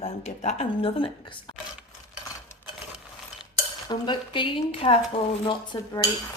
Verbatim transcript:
Then give that another mix. Um, but being careful not to break